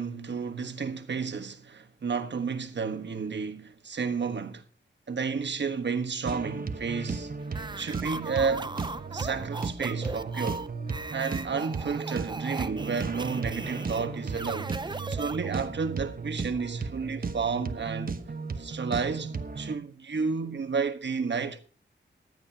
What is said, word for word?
two distinct phases, not to mix them in the same moment. The initial brainstorming phase should be a sacred space for pure and unfiltered dreaming where no negative thought is allowed. So, only after that vision is fully formed and crystallized should you invite the night